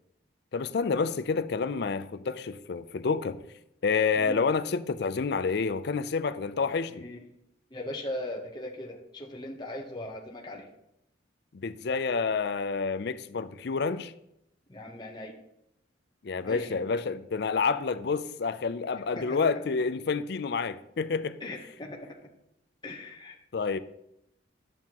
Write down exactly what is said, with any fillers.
طب استنى بس كده، الكلام ما ياخدكش في في دوكا. آه لو انا كسبت تعزمني على ايه؟ وكان هسيبك ده، انت وحشني. ايه يا باشا، ده كده كده شوف اللي انت عايزه وهعزمك عليه. بيتزايا ميكس باربيكيو رانش. يا عم عينيا. يا باشا يا باشا، ده انا العب لك، بص اخلي ابقى دلوقتي انفانتينو معاك. طيب.